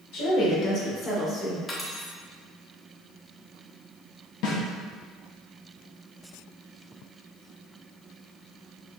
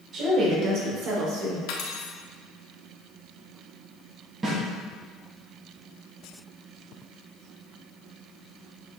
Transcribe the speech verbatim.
Surely the dust would settle soon.